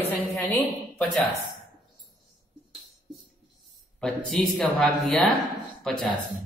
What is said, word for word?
संख्यानी पचास, पच्चीस का भाग दिया पचास में।